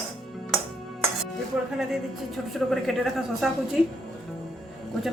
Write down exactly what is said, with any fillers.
এরপর এখানে দিয়ে দিচ্ছি ছোট ছোট করে কেটে রাখা শসা কুচি।